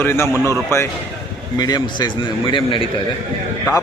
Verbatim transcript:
ರಿಂದ ಮುನ್ನೂರು ರೂಪಾಯಿ ಮೀಡಿಯಂ ಸೈಜ್ ಮೀಡಿಯಂ ನಡೀತಾ ಇದೆ. ಟಾಪ್